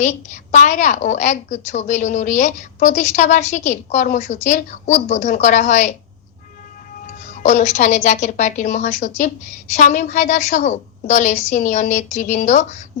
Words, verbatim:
পায়রা ও একগুচ্ছ বেলুন উড়িয়ে প্রতিষ্ঠাবার্ষিকীর কর্মসূচির উদ্বোধন করা হয়। অনুষ্ঠানে জাকের পার্টির মহাসচিব শামীম হায়দার সহ দলের সিনিয়র নেতৃবৃন্দ,